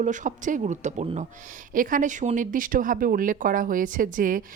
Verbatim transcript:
হলো সবচেয়ে গুরুত্বপূর্ণ। এখানে সুনির্দিষ্টভাবে উল্লেখ করা হয়েছে যে